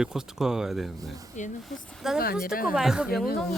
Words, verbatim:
코스트코 가야 되는데. 얘는 코스트코가 나는 코스트코 아니라 말고 명동이